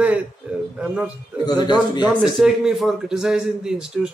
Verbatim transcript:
I'm not. Don't, don't mistake me for criticizing the institution.